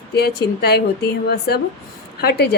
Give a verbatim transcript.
चिंताएं होती हैं वह सब हट जा